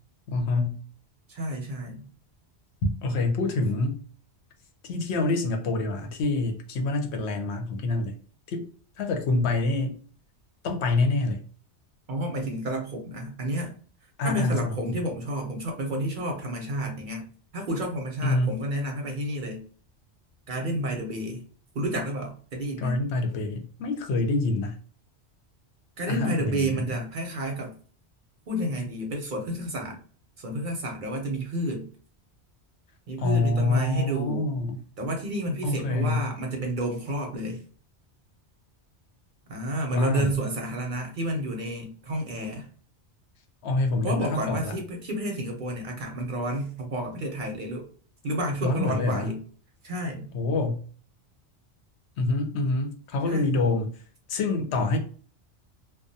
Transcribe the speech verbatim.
อ๋อฮะใช่ใช่โอเคพูดถึงที่เที่ยวที่สิงคโปร์ดีกว่าที่คิดว่าน่าจะเป็นแลนด์มาร์คของที่นั่นเลยที่ถ้าเกิดคุณไปนี่ต้องไปแน่ๆเลยเอาห้องไปถึงสำหรับผมนะอันเนี้ยอ่าถ้าเป็นสำหรับผมอ่าสำหรับคุณที่ผมชอบผมชอบเป็นคนที่ชอบธรรมชาติอย่างเงี้ยถ้าคุณชอบธรรมชาติอืม ผมก็แนะนำให้ไปที่นี่เลย Garden by the Bay คุณรู้จักหรือเปล่าจะได้ยินไหม Garden by the Bay ไม่เคยได้ยินนะอ่า Garden ฮะ by มัน the เป็นยัง Bay ไงมันจะคล้ายๆกับพูดยังไงดีเป็นสวนพฤกษศาสตร์สวนพฤกษศาสตร์แต่ว่าจะมีพืช มีอ๋พืชมีต้นไม้อให้ดู แต่ว่าที่นี่มันพิโอเคเศษเพราะว่ามันจะเป็นโดมครอบเลยอ่าเหมือนเราว้าวเดินสวนสาธารณะที่มันอยู่ในห้องแอร์โอเคผมเพราะนึกภาพบอกก่อนออกละว่าที่ที่ประเทศสิงคโปร์เนี่ยอากาศมันร้อนพอๆกับประเทศไทยเลยลูกหรือบางช่วงร้อนก็ร้อนกว่าเหมือนเลยเหรออีกใช่โอ้อือฮึอือฮึเขาก็เลใช่ยมีโดมซึ่งต่อให้